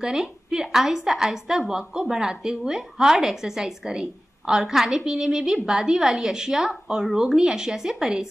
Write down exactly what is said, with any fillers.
करें, फिर आहिस्ता आहिस्ता वॉक को बढ़ाते हुए हार्ड एक्सरसाइज करें और खाने पीने में भी बादी वाली अशिया और रोगनी अशिया से परहेज